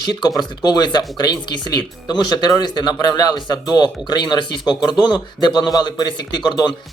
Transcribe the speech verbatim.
чітко прослідковується український слід, тому що терористи направлялися до україно-російського кордону, де планували пересікти кордон,